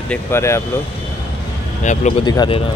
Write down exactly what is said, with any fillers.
देख पा रहे हैं आप लोग, मैं आप लोग को दिखा दे रहा हूँ।